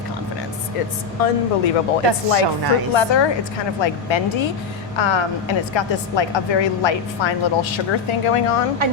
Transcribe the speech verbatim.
confidence. It's unbelievable. That's it's like so nice. Fruit leather. It's kind of like bendy. Um, and it's got this like a very light, fine little sugar thing going on. I